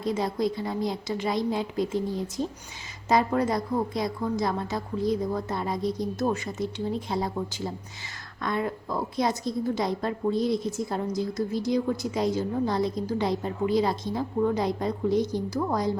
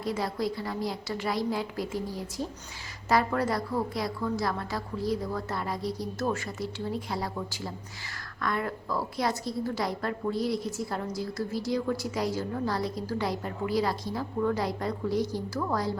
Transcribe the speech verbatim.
দেখো এখানে আমি একটা ড্রাই ম্যাট পেতে নিয়েছি। তারপরে দেখো ওকে এখন জামাটা খুলিয়ে দেবো, তার আগে কিন্তু ওর সাথে একটুখানি খেলা করছিলাম। আর ওকে আজকে কিন্তু ডাইপার পরিয়ে রেখেছি, কারণ যেহেতু ভিডিও করছি তাই জন্য, নাহলে কিন্তু ডাইপার পরিয়ে রাখি না, পুরো ডাইপার খুলেই কিন্তু অয়েল